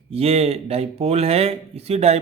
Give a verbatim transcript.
ये डाइपोल है, इसी डाइपोल